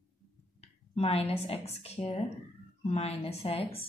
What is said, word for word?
minus x cube minus x